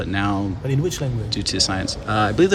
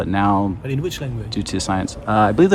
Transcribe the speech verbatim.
But now, but in which language? Due to science, uh, I believe